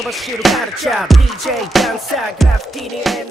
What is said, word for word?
Başarı parça D J dansa graffiti